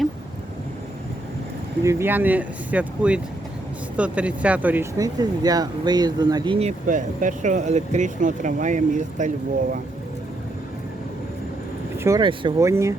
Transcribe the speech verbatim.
Львів'яни святкують сто тридцяту річницю з дня виїзду на лінії першого електричного трамваю міста Львова. Вчора і сьогодні